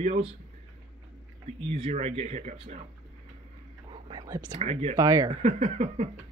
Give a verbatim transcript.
videos, the easier I get hiccups now. My lips are I get fire.